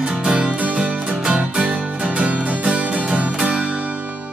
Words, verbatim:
(no speech)